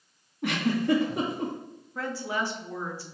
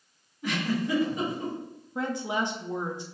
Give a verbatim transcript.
Fred's last words